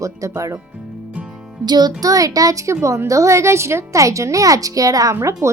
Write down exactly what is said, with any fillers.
করতে পারো। যেহেতু এটা আজকে বন্ধ হয়ে গেছিল তাই জন্য আজকে আর আমরা